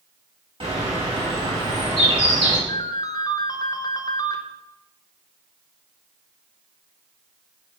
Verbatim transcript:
(no speech)